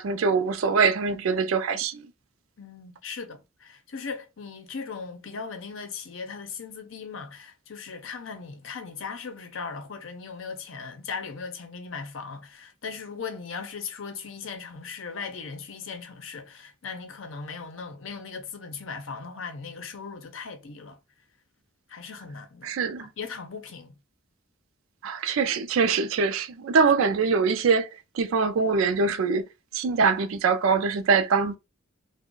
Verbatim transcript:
他们就无所谓，他们觉得就还行。嗯，是的，就是你这种比较稳定的企业，它的薪资低嘛，就是看看你看你家是不是这儿的，或者你有没有钱，家里有没有钱给你买房。但是如果你要是说去一线城市，外地人去一线城市，那你可能没有那没有那个资本去买房的话，你那个收入就太低了，还是很难的，是的，也躺不平。确实确实确实，但我感觉有一些地方的公务员就属于性价比比较高，就是在当